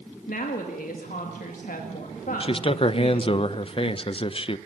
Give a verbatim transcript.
Nowadays, haunters have more fun. She stuck her hands over her face as if she